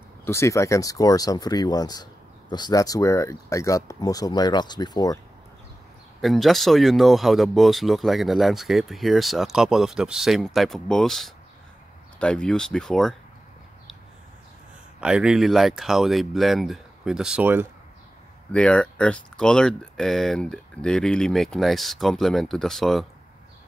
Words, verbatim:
to see if I can score some free ones, because that's where I got most of my rocks before. And just so you know how the bowls look like in the landscape, here's a couple of the same type of bowls that I've used before. I really like how they blend with the soil. They are earth colored and they really make nice complement to the soil.